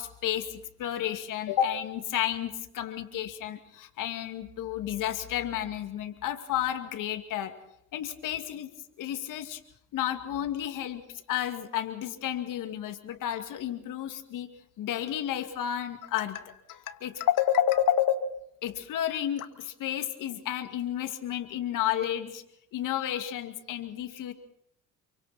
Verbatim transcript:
space exploration and science communication and to disaster management are far greater. And space res- research not only helps us understand the universe but also improves the daily life on earth. Ex- Exploring space is an investment in knowledge, innovations, and the future